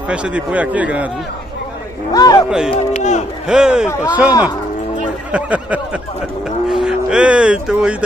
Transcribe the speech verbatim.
A festa de boi aqui é grande, viu? Olha pra aí. Eita, chama! Eita, o